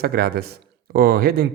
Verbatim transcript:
sagradas. O Redentor